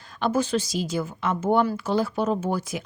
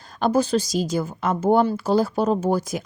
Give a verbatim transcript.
або сусідів, або колег по роботі,